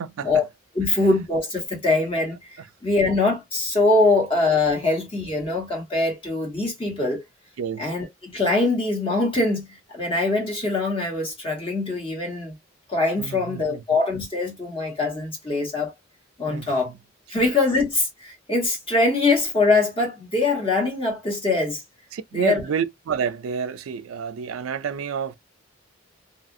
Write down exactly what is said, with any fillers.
uh, food most of the time, and we are not so uh, healthy, you know, compared to these people. Yes. And we climb these mountains. When I went to Shillong, I was struggling to even climb from the Mhm. bottom stairs to my cousin's place up on top because it's it's strenuous for us. But they are running up the stairs. See, they are They're built for that. They're see uh, the anatomy of